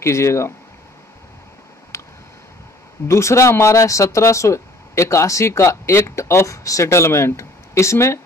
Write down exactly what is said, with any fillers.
कीजिएगा। दूसरा हमारा सत्रह सौ इक्यासी का एक्ट ऑफ सेटलमेंट। इसमें